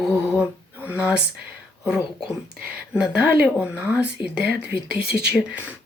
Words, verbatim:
у нас року. Надалі у нас іде дві тисячі